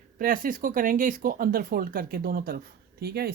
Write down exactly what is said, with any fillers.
Press इसको करेंगे, इसको अंदर फोल्ड करके दोनों तरफ, ठीक है।